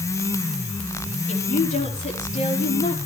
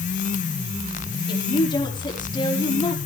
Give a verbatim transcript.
If you don't sit still, you must